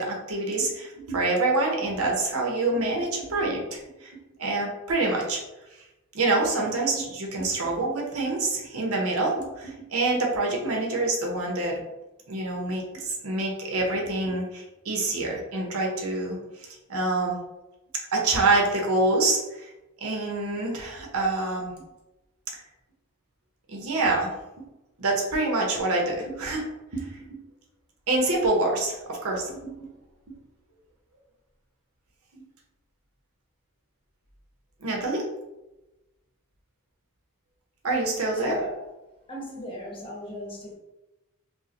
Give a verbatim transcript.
activities for everyone, and that's how you manage a project. Uh, pretty much. You know, sometimes you can struggle with things in the middle, and the project manager is the one that you know makes make everything easier and try to um, achieve the goals. And um, yeah, that's pretty much what I do. In simple words, of course. Natalie, are you still there? I'm still there, so I'll just